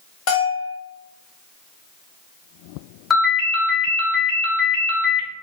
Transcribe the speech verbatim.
(no speech)